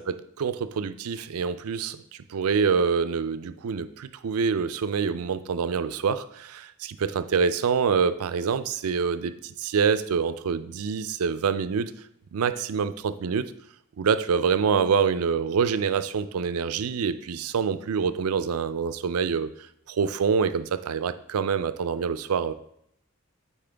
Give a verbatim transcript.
Ça peut être contre-productif et en plus, tu pourrais, heu, ne du coup, ne plus trouver le sommeil au moment de t'endormir le soir. Ce qui peut être intéressant, heu, par exemple, c'est, heu, des petites siestes, heu, entre dix, vingt minutes, maximum trente minutes, où là, tu vas vraiment avoir une, régénération de ton énergie et puis sans non plus retomber dans un dans un sommeil, heu, profond et comme ça, tu arriveras quand même à t'endormir le soir, heu